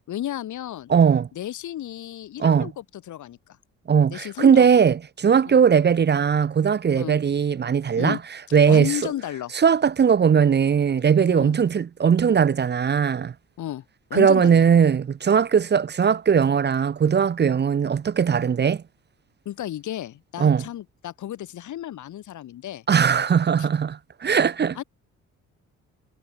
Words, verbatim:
왜냐하면 어, 내신이 일 학년 어. 거부터 들어가니까. 어, 내신 성적이. 근데 응, 중학교 레벨이랑 고등학교 응, 레벨이 많이 달라? 응. 왜 수, 완전 달라. 수학 같은 거 보면은 레벨이 응, 엄청, 틀- 엄청 다르잖아. 어, 완전 달라. 그러면은 중학교 수, 중학교 영어랑 고등학교 영어는 어떻게 다른데? 그러니까 이게 나 어. 참, 나 거기에 대해 진짜 할 말 많은 사람인데, 아니,